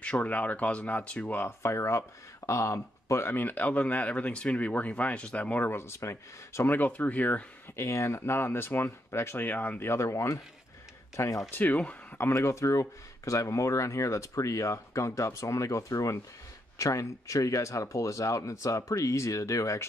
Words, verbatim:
short it out or cause it not to uh, fire up. Um, but I mean, other than that, everything seemed to be working fine. It's just that motor wasn't spinning. So I'm going to go through here, and not on this one, but actually on the other one, Tiny Hawk two, I'm going to go through, because I have a motor on here that's pretty uh, gunked up, so I'm going to go through and try and show you guys how to pull this out, and it's uh, pretty easy to do, actually.